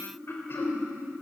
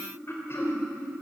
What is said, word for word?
(no speech)